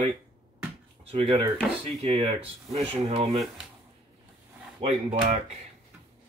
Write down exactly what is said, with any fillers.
So we got our C K X mission helmet, white and black.